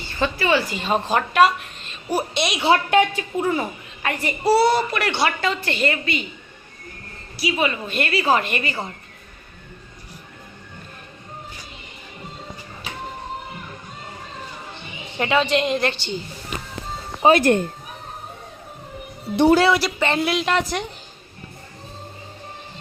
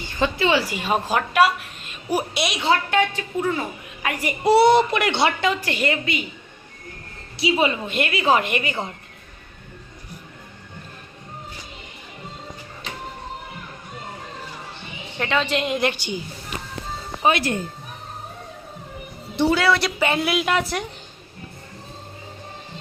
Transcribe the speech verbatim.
সত্যি বলছি ঘরটা ও এই ঘরটা হচ্ছে পুরনো, আর যে ও পরে ঘরটা হচ্ছে হেভি, কি বলবো হেভি ঘর হেভি ঘর। সেটা হচ্ছে দেখছি ওই যে দূরে ওই যে প্যান্ডেলটা আছে,